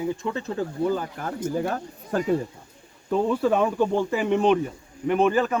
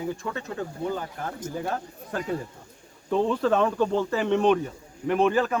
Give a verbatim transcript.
छोटे छोटे गोल आकार मिलेगा सर्किल जैसा, तो उस राउंड को बोलते हैं मेमोरियल। मेमोरियल का